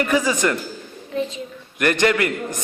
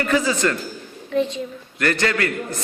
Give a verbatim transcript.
kızısın? Recep. Recep'in